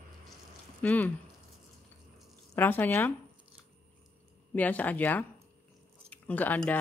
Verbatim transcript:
Hmm, rasanya biasa aja, nggak ada